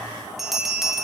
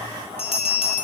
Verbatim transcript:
(no speech)